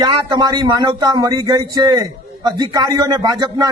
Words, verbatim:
ક્યાં તમારી માનવતા મરી ગઈ છે? અધિકારીઓને ભાજપના